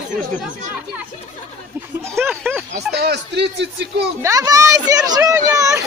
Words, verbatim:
Осталось тридцать секунд. Давай, Сержуня!